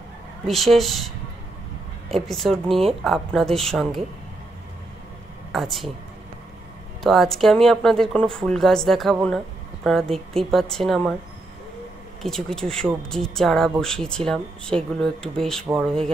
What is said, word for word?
विशेष episode निये आपनादेर संगे आछि। तो आज के आमी आपनादेर कोनो फुल गाछ देखाबो ना, आपनारा देखतेई पाच्छेन आमार किछु किछु सब्जी चारा बसिয়েছিলাম, সেগুলো একটু বেশ বড় হয়ে গেছে।